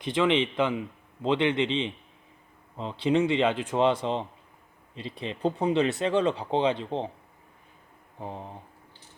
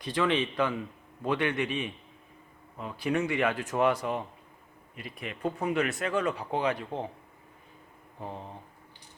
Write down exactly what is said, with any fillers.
기존에 있던 모델들이 어, 기능들이 아주 좋아서 이렇게 부품들을 새 걸로 바꿔 가지고 어,